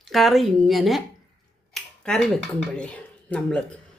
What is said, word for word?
കറി ഇങ്ങനെ കറി വെക്കുമ്പോഴേ നമ്മൾ